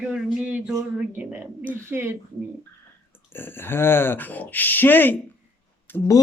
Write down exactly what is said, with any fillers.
Görmeyi doğru yine bir şey etmeyi. He. Şey bu